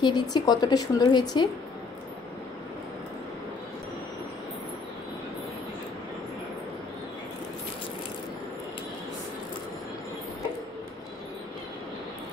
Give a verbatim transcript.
দিয়ে দিচ্ছি কতটা সুন্দর হয়েছে।